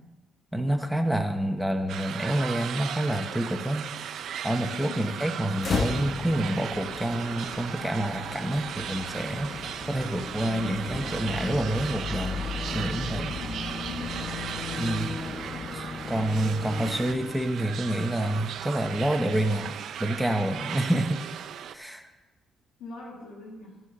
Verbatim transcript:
Nó khá là là là éo le, nó khá là tiêu cực á. Ở một góc nhìn khác mà mình có có người bỏ cuộc trong trong tất cả mọi hoàn cảnh á, thì mình sẽ có thể vượt qua những cái trở ngại rất là lớn cuộc đời, mình nghĩ vậy. Ừm. Còn còn hồi xưa đi phim thì tôi nghĩ là chắc là Lord of the Rings là đỉnh cao rồi.